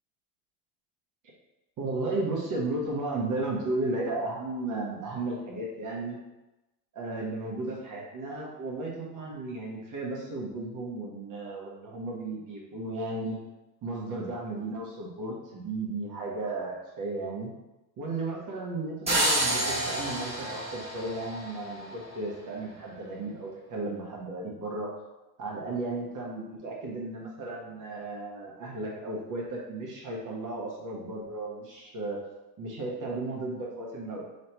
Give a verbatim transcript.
والله بص يا برو، طبعا زي ما بتقول العيلة أهم من أهم الحاجات يعني آه، اللي موجودة في حياتنا. والله طبعا يعني كفاية بس وجودهم، وإن وإن هم بي بيكونوا يعني مصدر دعم لينا وسبورت. دي دي حاجة كفاية يعني. وإن مثلا إن أنت تقدر بتستأمن عيلتك أكتر شوية، يعني ما ما تروح تستأمن حد غريب أو تتكلم مع حد غريب بره. على الأقل يعني أنت متأكد إن مثلا آه، أهلك أو إخواتك مش هيطلعوا أسرارك بره، مش مش هيستخدموها ضدك في وقت من الأوقات.